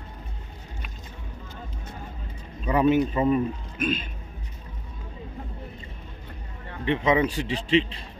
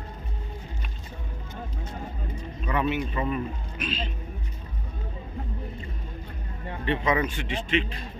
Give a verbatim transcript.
coming from different district.